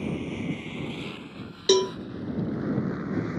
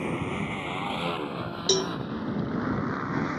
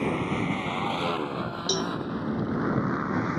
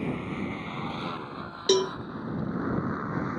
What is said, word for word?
(no speech)